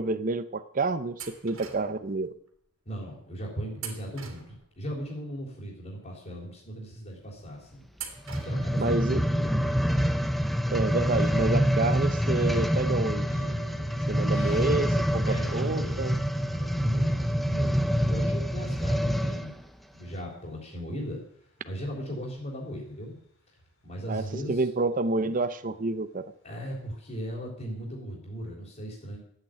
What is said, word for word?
vermelho com a carne ou você frita a carne primeiro? Não, não. Eu já ponho bronzeado junto. Geralmente eu não, não frito, né? Não passo ela, não precisa ter necessidade de passar assim. Mas é verdade, mas a carne você pega onde? Você manda moer, você compra pronta? Já prontinha moída, mas geralmente eu gosto de mandar moer, entendeu? Mas ah, essas vezes... que vem pronta moída eu acho horrível, cara. É, porque ela tem muita gordura, não sei, estranho.